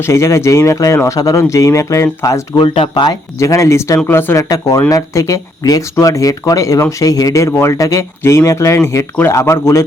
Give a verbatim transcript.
সেই জায়গায় জেই ম্যাকলারেন অসাধারণ। জেই ম্যাকলারেন ফার্স্ট গোলটা পায় যেখানে লিস্টন ক্লসের একটা কর্নার থেকে গ্রেগ স্টুয়ার্ট হেড করে এবং সেই হেডের বলটাকে জেই ম্যাকলারেন হেড করে আবার গোলের